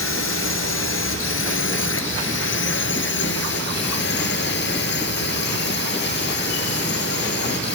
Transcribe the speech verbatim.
(no speech)